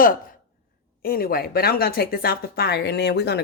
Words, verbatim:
up. Anyway, but I'm going to take this off the fire and then we're going to